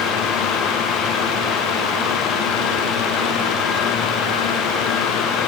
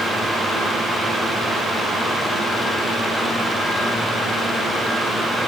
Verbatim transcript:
(no speech)